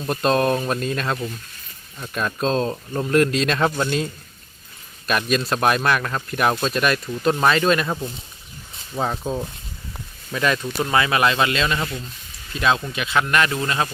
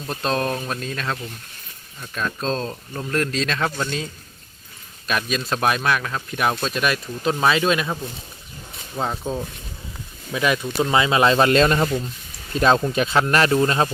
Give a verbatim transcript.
ปตองวันนี้นะครับผมอากาศก็ร่มรื่นดีนะครับวันนี้อากาศเย็นสบายมากนะครับพี่ดาวก็จะได้ถูต้นไม้ด้วยนะครับผมว่าก็ไม่ได้ถูต้นไม้มาหลายวันแล้วนะครับผมพี่ดาวคงจะคันหน้าดูนะครับ